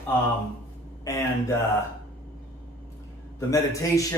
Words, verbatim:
Um, and uh, the meditation